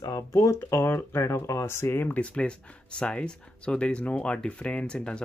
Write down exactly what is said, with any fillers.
uh, both are kind of uh, same display size, so there is no uh, difference in terms of